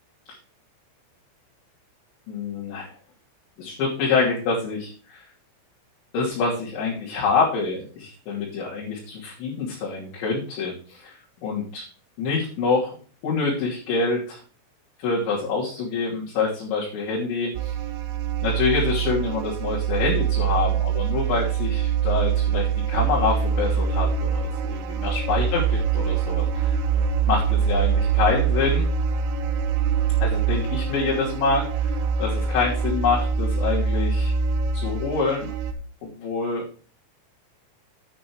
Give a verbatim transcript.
Hm, es stört mich eigentlich, dass ich das, was ich eigentlich habe, ich damit ja eigentlich zufrieden sein könnte und nicht noch unnötig Geld für etwas auszugeben, sei es zum Beispiel Handy. Natürlich ist es schön, immer das neueste Handy zu haben, aber nur weil sich da jetzt vielleicht die Kamera verbessert hat oder es irgendwie mehr Speicher gibt oder so was, macht es ja eigentlich keinen Sinn. Also denke ich mir jedes Mal, dass es keinen Sinn macht, das eigentlich zu holen, obwohl